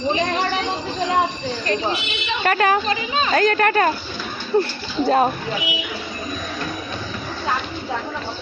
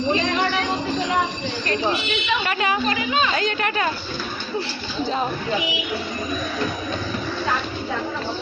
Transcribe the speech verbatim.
Tata, এই যে tata, যাও।